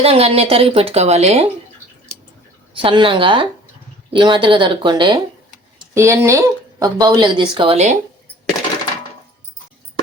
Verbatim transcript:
విధంగా అన్నీ తరిగి పెట్టుకోవాలి సన్నంగా. ఈ మాదిరిగా తరుక్కోండి. ఇవన్నీ ఒక బౌల్లోకి తీసుకోవాలి.